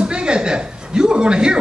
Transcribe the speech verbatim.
Big at that. You are going to hear